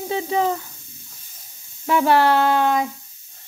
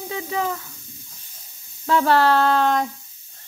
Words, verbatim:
Bye bye.